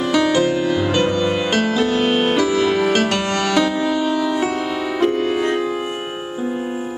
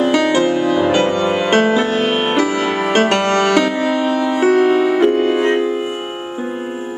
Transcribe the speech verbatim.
(no speech)